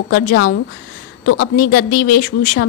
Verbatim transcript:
होकर जाऊं तो अपनी गद्दी वेशभूषा